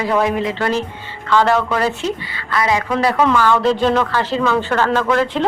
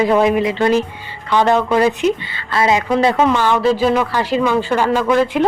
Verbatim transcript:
সবাই মিলে একটুখানি খাওয়া দাওয়া করেছি। আর এখন দেখো মা ওদের জন্য খাসির মাংস রান্না করেছিল,